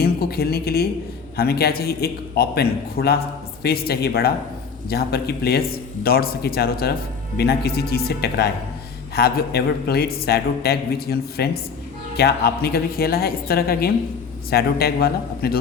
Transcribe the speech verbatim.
Game को खेलने के लिए हमें क्या चाहिए, एक ओपन खुला स्पेस चाहिए बड़ा, जहाँ पर कि प्लेयर्स दौड़ सके चारों तरफ बिना किसी चीज़ से टकराए। Have you ever played shadow tag with your friends? क्या आपने कभी खेला है इस तरह का गेम, शैडो टैग वाला, अपने दोस्त